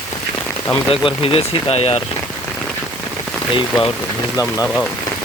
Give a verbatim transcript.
আমি তো একবার ভিজেছি, তাই আর এই ভিজলাম না।